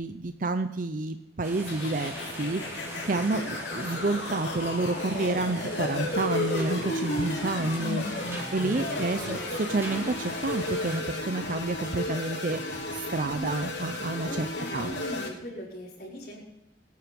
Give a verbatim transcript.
di tanti paesi diversi che hanno svoltato la loro carriera anche a quaranta anni, anche a cinquanta anni e lì è so- socialmente accettato che una persona cambia completamente strada a, a una certa età. Quello che stai dicendo